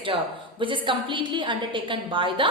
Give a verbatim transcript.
job which is completely undertaken by the